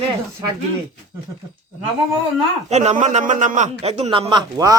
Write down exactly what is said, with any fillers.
নাম্মা বাবা না নাম্মা নাম্মা নাম্মা একদম নাম্মা ওয়া